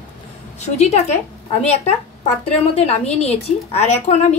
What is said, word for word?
সুজিটাকে আমি একটা পাত্রের মধ্যে নামিয়ে নিয়েছি আর এখন আমি